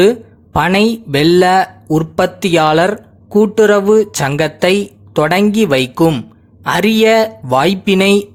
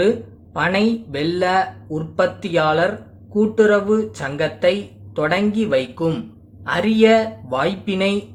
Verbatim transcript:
பனை வெல்ல உற்பத்தியாளர் கூட்டுறவு சங்கத்தை தொடங்கி வைக்கும் அரிய வாய்ப்பினை